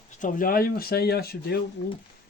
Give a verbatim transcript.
Вставляю все я сюди у